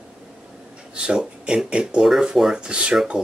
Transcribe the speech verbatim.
So in, in order for the circle